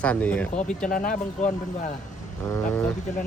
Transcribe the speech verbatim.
สั้นนี่ขอพิจารณาบางคนเป็นว่าขอพิจารณา